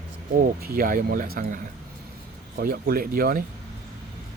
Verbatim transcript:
Oh, kia yang molek sangat. Koyak kulit dia ni.